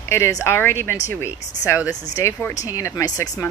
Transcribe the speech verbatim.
It has already been two weeks, so this is day fourteen of my six month